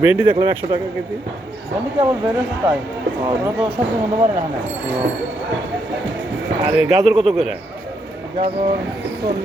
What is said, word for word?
ভেন্ডি দেখলাম একশো টাকা কেজি। ভেন্ডি কেবল বেরোচ্ছে তাই, ওরা তো সবজি মধ্যে পারে না। আর গাজর কত করে? গাজর